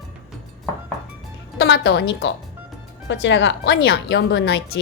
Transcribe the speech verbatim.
トマトをにこ、こちらがオニオンよんぶんのいち、